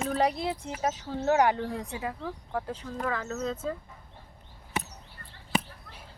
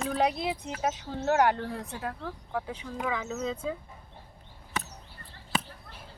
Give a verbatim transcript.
আলু লাগিয়েছি, তা সুন্দর আলু হয়েছে। দেখো কত সুন্দর আলু হয়েছে।